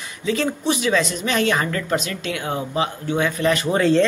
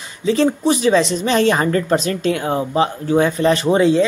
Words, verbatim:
लेकिन कुछ डिवाइसेस में ये हंड्रेड परसेंट जो है फ्लैश हो रही है।